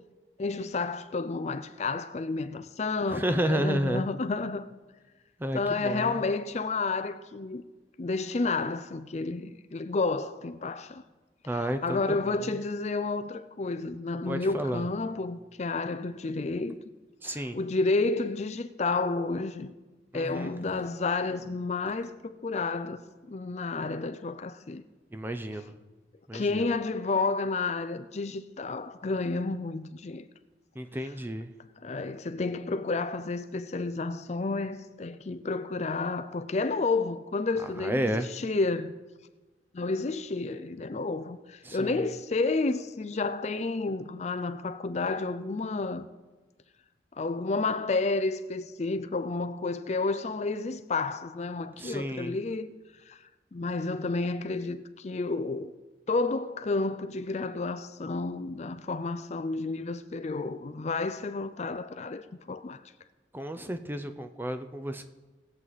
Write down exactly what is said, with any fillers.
Enche o saco de todo mundo lá de casa com alimentação. Ai, então, é bom. Realmente é uma área que, destinada, assim, que ele, ele gosta, tem paixão. Ah, então Agora, tá eu vou te dizer uma outra coisa. No Pode meu falar. campo, que é a área do direito, Sim. o direito digital hoje é uhum. uma das áreas mais procuradas na área da advocacia. Imagino. Imagino. Quem advoga na área digital ganha muito dinheiro. Entendi. Aí você tem que procurar fazer especializações, tem que procurar, porque é novo. Quando eu estudei, ah, é. não existia. Não existia, ele é novo. Sim. Eu nem sei se já tem lá na faculdade alguma, alguma matéria específica, alguma coisa, porque hoje são leis esparsas, né? Uma aqui, Sim. outra ali. Mas eu também acredito que o, todo o campo de graduação da formação de nível superior vai ser voltada para a área de informática. Com certeza eu concordo com você.